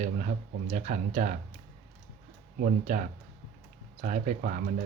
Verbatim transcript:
เดิมนะครับผมจะขันจากวนจากซ้ายไปขวามันเดิม